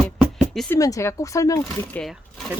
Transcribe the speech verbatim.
있으면 제가 꼭 설명드릴게요.